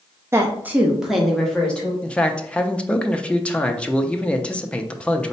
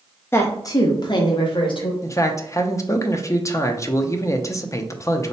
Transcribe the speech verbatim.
That, too, plainly refers to In fact, having spoken a few times, you will even anticipate the plunge